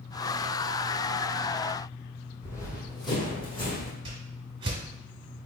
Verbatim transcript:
(no speech)